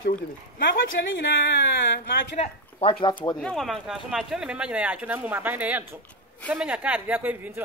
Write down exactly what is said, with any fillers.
Children. My watch any na my children. Watch that what no one can so my children, my children, my band. So many a card, they are going to